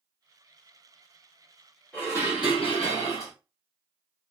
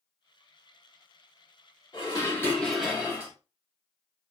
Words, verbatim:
(no speech)